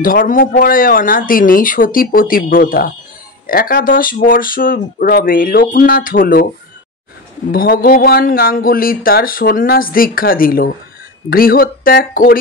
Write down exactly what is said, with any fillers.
ধর্মপরায়ণা তিনি সতী পতিব্রতা। একাদশ বর্ষ রবে লোকনাথ হল। ভগবান গাঙ্গুলি তার সন্ন্যাস দীক্ষা দিল। গৃহত্যাগ করি